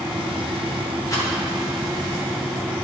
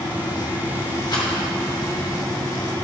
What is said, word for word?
(no speech)